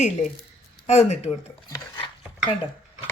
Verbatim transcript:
ഇല്ലേ അതൊന്ന് ഇട്ട് കൊടുത്തു. കണ്ടോ,